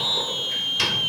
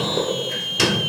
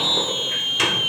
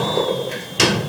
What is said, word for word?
(no speech)